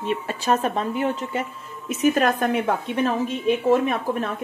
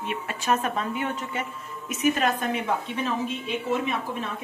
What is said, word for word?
ये अच्छा सा बंद भी हो चुका है। इसी तरह से मैं बाकी बनाऊंगी। एक और मैं आपको बना के